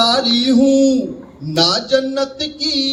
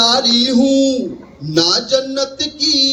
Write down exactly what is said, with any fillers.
हूँ ना जन्नत की